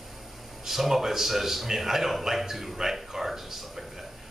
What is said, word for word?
some of it says, I mean, I don't like to write cards and stuff like that,